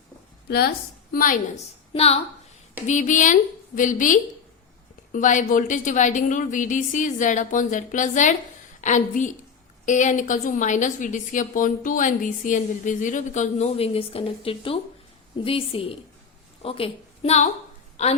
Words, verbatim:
plus minus. Now V B N will be by voltage dividing rule V D C Z upon Z plus Z, and V A N equals to minus V D C upon two, and V C N will be zero because no wing is connected to V C E. Okay. Now